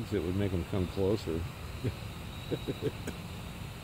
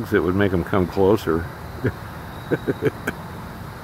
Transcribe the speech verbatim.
It would make them come closer.